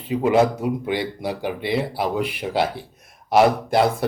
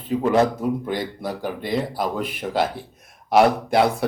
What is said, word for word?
दृष्टिकोनातून प्रयत्न करणे आवश्यक आहे. आज त्यासाठी